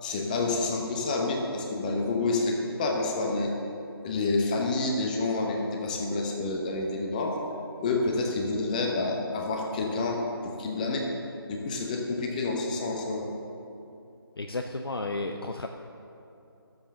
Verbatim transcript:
C'est pas aussi simple que ça, oui, parce que bah, le robot il serait coupable en soi, mais les familles des gens avec des patients blessés avec des morts, eux peut-être ils voudraient bah, avoir quelqu'un pour qui blâmer. Du coup, c'est peut-être compliqué dans ce sens. Exactement, et contrairement